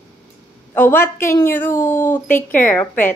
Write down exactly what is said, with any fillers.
Oh, what can you do take care of pet?